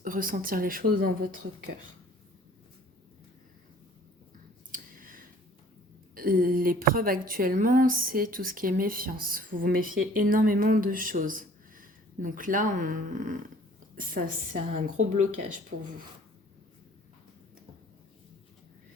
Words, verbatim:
ressentir les choses dans votre cœur. L'épreuve actuellement, c'est tout ce qui est méfiance. Vous vous méfiez énormément de choses. Donc là, on... ça c'est un gros blocage pour vous.